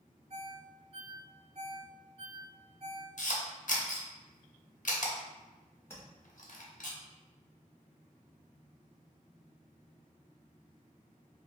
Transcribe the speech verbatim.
(no speech)